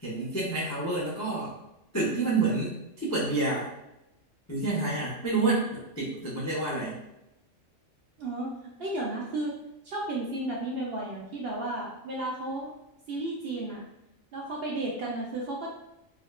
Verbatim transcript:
เห็นเซี่ยงไฮ้ทาวเวอร์แล้วก็ตึกที่มันเหมือนที่เปิดเบียร์อยู่เซี่ยงไฮ้อ่ะไม่รู้ว่าติดตึกมันเรียกว่าอะไรอ๋อเอ้ยเดี๋ยวนะคือชอบเห็นซีนแบบนี้บ่อยๆอย่างที่แบบว่าเวลาเขาซีรีส์จีนอ่ะแล้วเขาไปเดทกันนะคือเขาก็